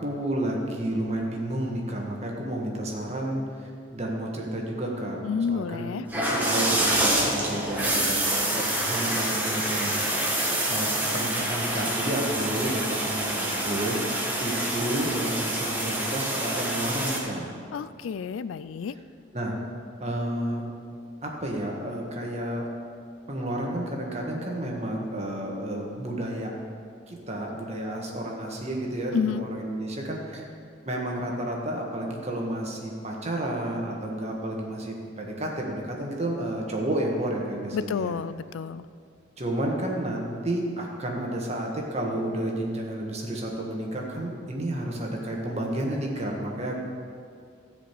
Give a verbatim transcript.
Aku lagi lumayan bingung nih Kak, makanya aku mau minta saran dan mau cerita juga Kak. Mmm, Soalnya kan boleh. aku baru saja dapat pengumuman eee, pernikahan nih Kak. Jadi aku dan pasangan aku itu benar-benar sangat bebas secara emosi nih Kak. Oke, baik. Nah, eee, apa ya, eee, kayak pengeluaran kan kadang-kadang kan memang, eee eee, budaya kita, budaya as orang Asia gitu ya, dan Mhm. orang Indonesia kan memang rata-rata apalagi kalau masih pacaran atau enggak apalagi masih P D K T, P D K T itu, eee, cowok yang keluar ya Kak biasanya ya. Betul betul. Cuman kan nanti akan ada saatnya kalau udah jenjang yang lebih serius atau menikah kan ini harus ada kayak pembagiannya nih Kak, makanya